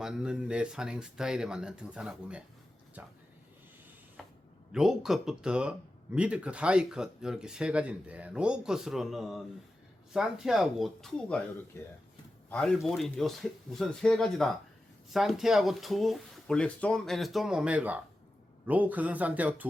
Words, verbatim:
맞는 내 산행 스타일에 맞는 등산화 구매. 자, 로우 컷부터 미드 컷, 하이 컷 이렇게 세 가지인데, 로우 컷으로는 산티아고 이가 이렇게 발볼이 요 세, 우선 세 가지다. 산티아고 이, 블랙스톰, 애니스톰, 오메가. 로우 컷은 산티아고 이